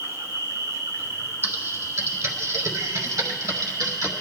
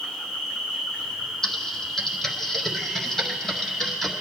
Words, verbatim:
(no speech)